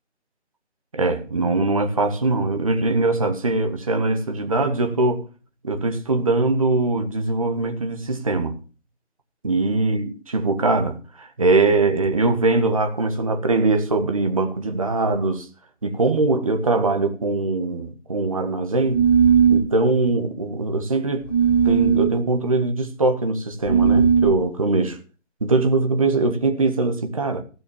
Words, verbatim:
É, não, não é fácil não. Eu, eu- é engraçado, você, você é analista de dados, eu tô, eu tô estudando desenvolvimento de sistema. E, tipo, cara, é, é, eu vendo lá, começando a aprender sobre banco de dados e como eu trabalho com, com armazém, então o- eu sempre tenho, eu tenho um controle de estoque no sistema, né, que eu, que eu mexo. Então, tipo, eu fico pensando, eu fiquei pensando assim, cara.